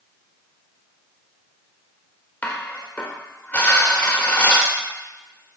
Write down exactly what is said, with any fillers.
(no speech)